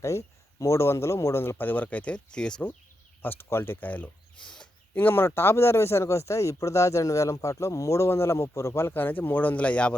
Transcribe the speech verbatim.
అయి మూడు వందలు మూడు వందల పది వరకు అయితే తీసుకు ఫస్ట్ క్వాలిటీ కాయలు. ఇంకా మన టాప్ ధర విషయానికి వస్తే ఇప్పుడు దా జరిగిన వేలం పాటలో మూడు వందల ముప్పై రూపాయల కానీ మూడు వందల యాభై